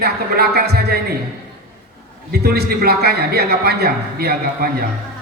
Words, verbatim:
Nah, ke belakang saja ini. Ditulis di belakangnya, dia agak panjang, dia agak panjang.